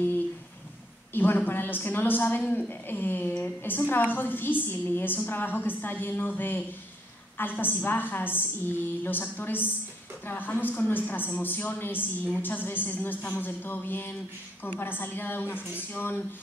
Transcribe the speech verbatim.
Y, y bueno, para los que no lo saben, eh, es un trabajo difícil y es un trabajo que está lleno de altas y bajas, y los actores trabajamos con nuestras emociones y muchas veces no estamos del todo bien como para salir a dar una función.